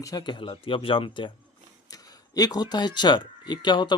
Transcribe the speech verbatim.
संख्या कहलाती है, आप जानते हैं। एक होता है चर, एक क्या होता है